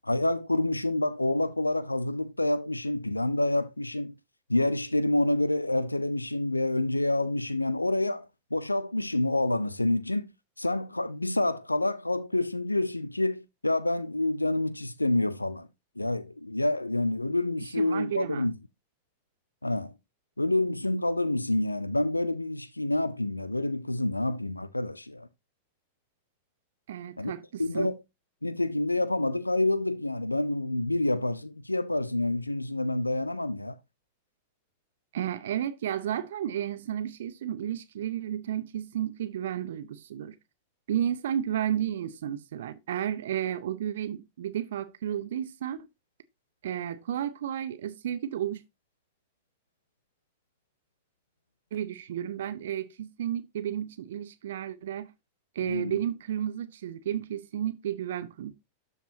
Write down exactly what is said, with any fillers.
Hayal kurmuşum, bak oğlak olarak hazırlık da yapmışım, plan da yapmışım. Diğer işlerimi ona göre ertelemişim ve önceye almışım. Yani oraya boşaltmışım o alanı senin için. Sen ka- bir saat kala kalkıyorsun, diyorsun ki ya ben e, canım hiç istemiyor falan. Ya ya yani ölür İşim var müsün kalır gelemem. mısın? Ha. Ölür müsün kalır mısın yani? Ben böyle bir ilişkiyi ne yapayım ya? Böyle bir kızı ne yapayım arkadaş ya? Evet, Yani nitekim haklısın. de, nitekim de yapamadık, ayrıldık yani. Ben bir yaparsın, iki yaparsın yani. Üçüncüsünde ben dayanamam ya. Ee, evet ya, zaten e, sana bir şey söyleyeyim. İlişkileri yürüten kesinlikle güven duygusudur. Bir insan güvendiği insanı sever. Eğer e, o güven bir defa kırıldıysa e, kolay kolay e, sevgi de öyle düşünüyorum. Ben e, kesinlikle benim için ilişkilerde e, Hmm. benim kırmızı çizgim kesinlikle güven kurmak.